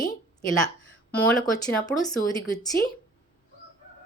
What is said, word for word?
ఇలా మూలకు వచ్చినప్పుడు సూది గుచ్చి